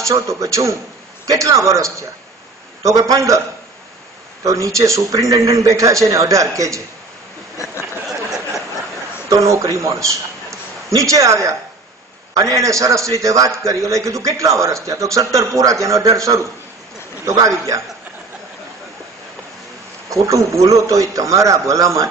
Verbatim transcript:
છો? તો કે છું. કેટલા વર્ષ થયા? તો કે પંદર. તો નીચે સુપ્રિન્ટેન્ડન્ટ બેઠા છે ને અઢાર કેજે તો નોકરી મળશે. નીચે આવ્યા અને એને સરસ રીતે વાત કરી. એટલે કીધું કેટલા વર્ષ થયા? તો સત્તર પૂરા થયા, અઢાર શરૂ. તો આવી ગયા. ખોટું બોલો તોય તમારા ભલા માટે